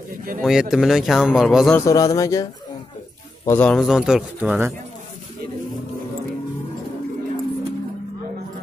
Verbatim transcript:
o'n yetti million kam bor. Bozor so'radim aka? Bozorimiz o'n to'rt qilibdi mana.